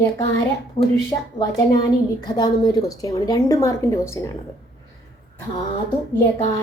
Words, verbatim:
കാര പുരുഷ വചനാനി ലിഖത എന്നൊരു ക്വസ്റ്റ്യനാണ്, രണ്ട് മാർക്കിൻ്റെ ക്വസ്റ്റ്യനാണത്. ധാതു ലകാര